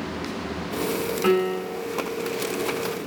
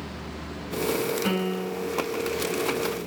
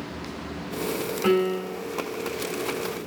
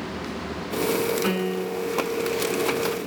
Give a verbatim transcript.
(no speech)